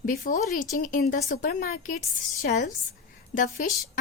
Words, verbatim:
Before reaching in the supermarket's shelves, the fish